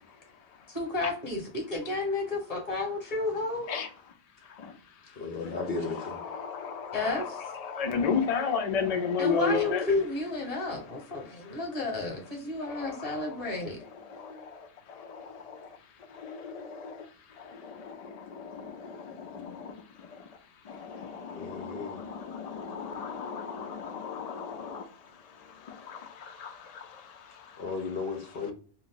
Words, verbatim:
Too crafty. Speak again, nigga. Fuck wrong with you, ho? I'll be able to. Yes. Nigga, do sound like that nigga. And why you keep viewing up? Look up, cause you wanna celebrate. Oh, you know what's funny?